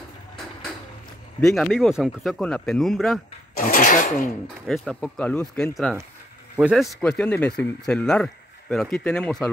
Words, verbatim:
Bien amigos, aunque sea con la penumbra, aunque sea con esta poca luz que entra, pues es cuestión de mi celular, pero aquí tenemos a